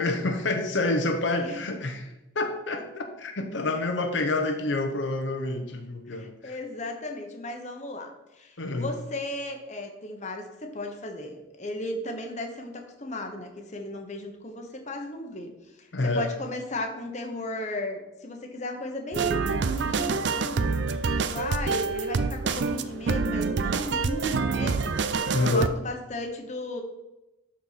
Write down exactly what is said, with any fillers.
Isso aí, seu pai tá na mesma pegada que eu, provavelmente, viu, cara? Exatamente, mas vamos lá. Você é, tem vários que você pode fazer. Ele também não deve ser muito acostumado, né? Que se ele não vê junto com você, quase não vê. Você pode É. começar com terror, se você quiser uma coisa bem infantil, vai, ele vai ficar com um pouquinho de medo, mas não muito medo. Eu gosto bastante do